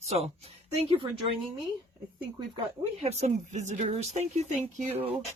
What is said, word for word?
So thank you for joining me. I think we've got, we have some visitors. Thank you, thank you.